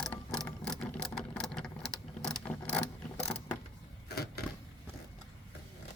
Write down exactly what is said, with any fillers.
(no speech)